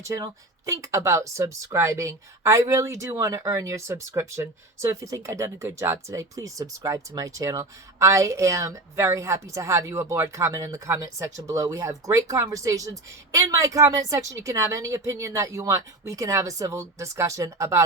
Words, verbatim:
channel, think about subscribing. I really do want to earn your subscription. So if you think I've done a good job today, please subscribe to my channel. I am very happy to have you aboard. Comment in the comment section below. We have great conversations in my comment section. You can have any opinion that you want. We can have a civil discussion about